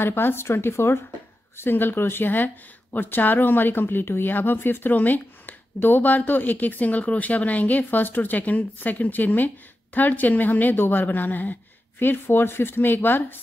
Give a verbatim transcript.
हमारे पास चौबीस single crochet है और चार रो हमारी कंप्लीट हुई है। अब हम फिफ्थ रो में दो बार तो एक एक सिंगल क्रोशिया बनाएंगे फर्स्ट और सेकंड सेकंड चेन में, थर्ड चेन में हमने दो बार बनाना है, फिर फोर्थ फिफ्थ में एक बार,